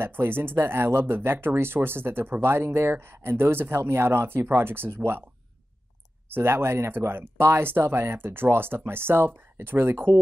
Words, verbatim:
that plays into that, and I love the vector resources that they're providing there, and those have helped me out on a few projects as well. So that way I didn't have to go out and buy stuff, I didn't have to draw stuff myself. It's really cool.